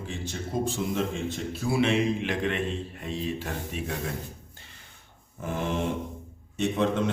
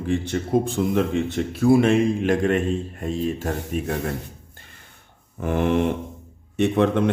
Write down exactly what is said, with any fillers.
गीत છે, ખૂબ સુંદર ગીત છે, ક્યું નહીં લગ રહી હૈ યે ધરતી ગગન. એકવાર તમને